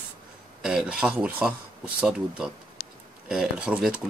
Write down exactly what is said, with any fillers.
آه الح والخ والصاد والضاد. آه الحروف ديت كلها